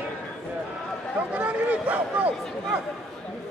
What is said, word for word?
Don't go down, go, go!